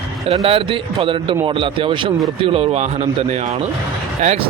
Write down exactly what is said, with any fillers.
രണ്ടായിരത്തി പതിനെട്ട് മോഡൽ അത്യാവശ്യം വൃത്തിയുള്ള ഒരു വാഹനം തന്നെയാണ്. ആക്സ്